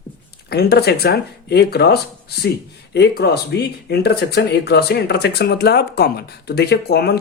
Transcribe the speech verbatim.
Intersection A cross C, A cross B intersection A cross C, intersection मतलब common. तो देखिए common